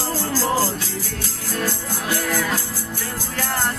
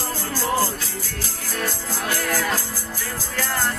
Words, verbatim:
(no speech)